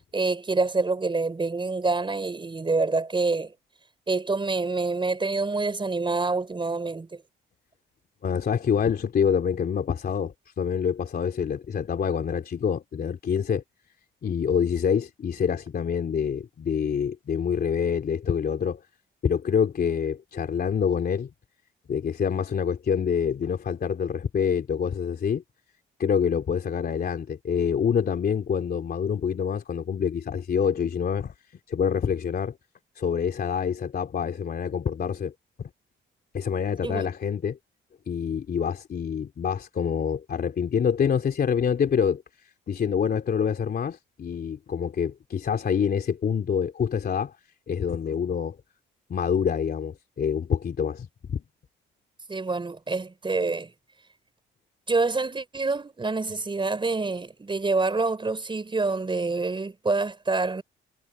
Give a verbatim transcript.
eh, quiere hacer lo que le venga en gana y, y de verdad que esto me, me, me he tenido muy desanimada últimamente. Bueno, sabes que igual yo te digo también que a mí me ha pasado, yo también lo he pasado ese- la- esa etapa de cuando era chico, de tener quince y, o dieciséis y ser así también de, de, de muy rebelde, esto que lo otro, pero creo que charlando con él, de que sea más una cuestión de, de no faltarte el respeto, cosas así, creo que lo puedes sacar adelante. Eh, uno también cuando madura un poquito más, cuando cumple quizás dieciocho diecinueve se puede reflexionar sobre esa edad, esa etapa, esa manera de comportarse, esa manera de tratar a la gente y, y vas y vas como arrepintiéndote, no sé si arrepintiéndote, pero diciendo, bueno, esto no lo voy a hacer más y como que quizás ahí en ese punto, eh, justo a esa edad, es donde uno madura, digamos, eh, un poquito más. Sí, bueno, este, yo he sentido la necesidad de, de llevarlo a otro sitio donde él pueda estar